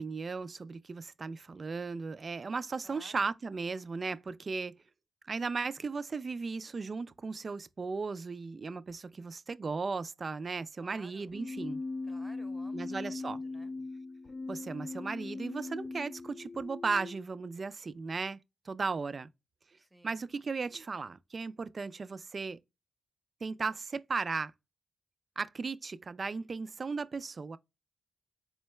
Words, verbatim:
opinião sobre o que você tá me falando. É é uma situação Claro. chata mesmo, né, porque ainda mais que você vive isso junto com o seu esposo e é uma pessoa que você gosta, né, seu marido, Claro, enfim. claro, eu amo Mas meu olha só, marido, né. você ama seu marido e você não quer discutir por bobagem, vamos dizer assim, né, toda hora. Mas Sim. o que que eu ia te falar? O que é importante é você tentar separar a crítica da intenção da pessoa.